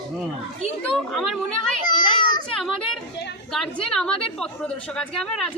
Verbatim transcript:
কিন্তু আমার মনে হয় এরাই হচ্ছে আমাদের গার্জেন, আমাদের পথ প্রদর্শক। আজকে আমরা